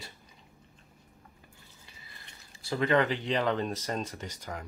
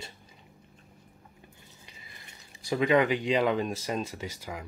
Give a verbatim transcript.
So we go over yellow in the centre this time.